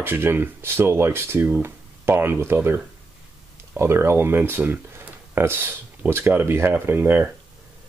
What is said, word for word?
oxygen still likes to bond with other other elements, and that's what's got to be happening there.